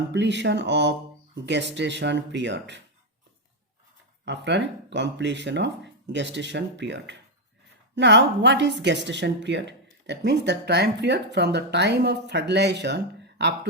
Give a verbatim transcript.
completion of gestation period. After completion of gestation period. Now, what is gestation period? That means the time period from the time of fertilization up to